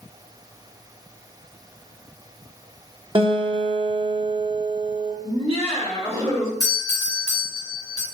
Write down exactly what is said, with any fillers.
No!